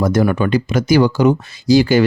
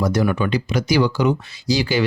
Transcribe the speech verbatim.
మధ్య ఉన్నటువంటి ప్రతి ఒక్కరూ ఈ యొక్క